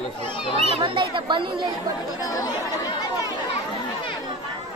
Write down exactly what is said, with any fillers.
ಸಂಬಂಧ ಇದೆ ಬನ್ನಿ